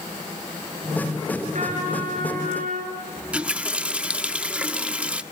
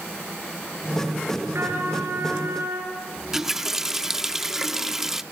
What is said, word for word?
(no speech)